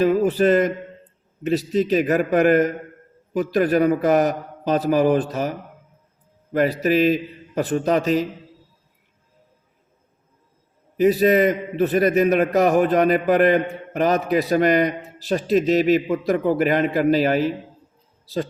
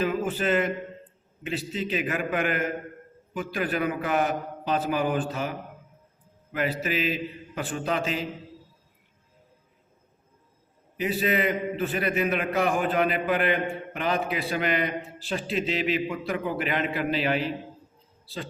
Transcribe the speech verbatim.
उस गृहस्थी के घर पर पुत्र जन्म का पाँचवा रोज था। वह स्त्री प्रसूता थी। इस दूसरे दिन लड़का हो जाने पर रात के समय षष्ठी देवी पुत्र को ग्रहण करने आई।